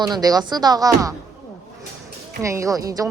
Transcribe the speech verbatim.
이거는 내가 쓰다가 그냥 이거 이 정도